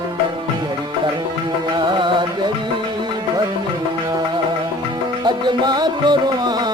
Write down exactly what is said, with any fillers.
अजमा